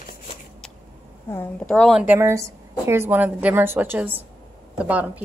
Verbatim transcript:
Um, but they're all on dimmers. Here's one of the dimmer switches, the bottom piece.